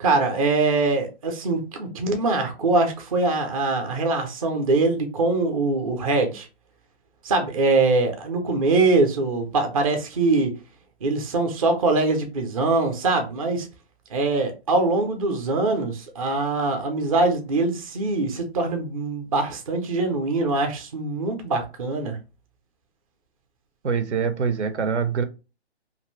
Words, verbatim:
Cara, é, assim, o que me marcou, acho que foi a, a, a relação dele com o, o Red. Sabe, é, no começo, pa- parece que eles são só colegas de prisão, sabe? Mas é, ao longo dos anos, a amizade deles se, se torna bastante genuína. Eu acho isso muito bacana. Pois é, pois é, cara.